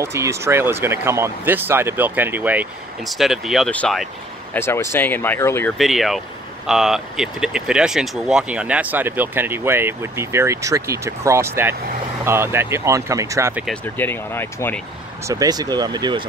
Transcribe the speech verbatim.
Multi-use trail is going to come on this side of Bill Kennedy Way instead of the other side. As I was saying in my earlier video, uh, if, if pedestrians were walking on that side of Bill Kennedy Way, it would be very tricky to cross that, uh, that oncoming traffic as they're getting on I twenty. So basically what I'm going to do is